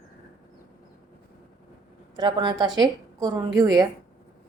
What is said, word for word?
तर आपण आता असे करून घेऊया.